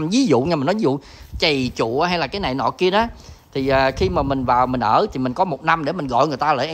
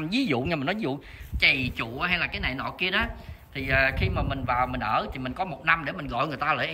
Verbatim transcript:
ví dụ nha, mình nói ví dụ chày chụa hay là cái này nọ kia đó, thì uh, khi mà mình vào mình ở thì mình có một năm để mình gọi người ta lại